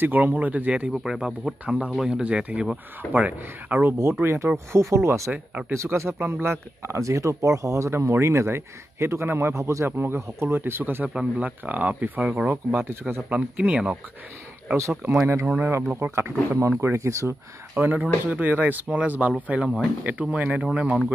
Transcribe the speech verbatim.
বেছি গৰম হ'লেও ইহঁতে জীয়াই থাকিব পাৰে বা বহুত ঠাণ্ডা হ'লেও ইহঁতে জীয়াই থাকিব পাৰে আৰু বহুতো ইহঁতৰ সুফলো আছে আৰু টিচুকাচা প্লাণ্টবিলাক যিহেতু বৰ সহজতে মৰি নাযায় সেইটো কাৰণে মই ভাবোঁ যে আপোনালোকে সকলোৱে টিচুকাচা প্লাণ্টবিলাক প্ৰিফাৰ কৰক বা টিচুকাচা প্লাণ্ট কিনি আনক আৰু চাওক মই এনেধৰণে আপোনালোকৰ কাঠৰ টুকুৰাত মাউণ্ট কৰি ৰাখিছোঁ আৰু এনেধৰণৰ চাওক এইটো এটা স্মলেষ্ট বাল্বফাইলাম হয় এইটো মই এনেধৰণে মাউণ্ট